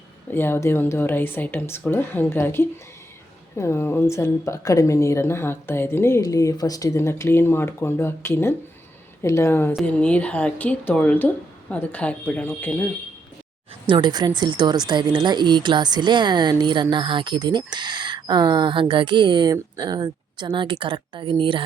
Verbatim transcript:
ಯಾವುದೇ ಒಂದು ರೈಸ್ ಐಟಮ್ಸ್ಗಳು. ಹಾಗಾಗಿ ಒಂದು ಸ್ವಲ್ಪ ಕಡಿಮೆ ನೀರನ್ನು ಹಾಕ್ತಾಯಿದ್ದೀನಿ. ಇಲ್ಲಿ ಫಸ್ಟ್ ಇದನ್ನು ಕ್ಲೀನ್ ಮಾಡಿಕೊಂಡು ಅಕ್ಕಿನ ಎಲ್ಲ ನೀರು ಹಾಕಿ ತೊಳೆದು ಅದಕ್ಕೆ ಹಾಕಿಬಿಡೋಣ. ಓಕೆನಾ. ನೋಡಿ ಫ್ರೆಂಡ್ಸ್, ಇಲ್ಲಿ ತೋರಿಸ್ತಾ ಇದ್ದೀನಲ್ಲ, ಈ ಗ್ಲಾಸಲ್ಲೇ ನೀರನ್ನು ಹಾಕಿದ್ದೀನಿ. ಹಾಗಾಗಿ ಚೆನ್ನಾಗಿ ಕರೆಕ್ಟಾಗಿ ನೀರು